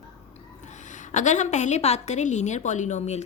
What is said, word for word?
अगर हम पहले बात करें लीनियर पॉलिनोमियल